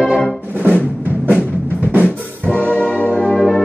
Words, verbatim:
(no speech)